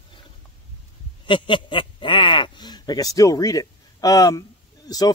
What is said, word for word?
I can still read it. Um, so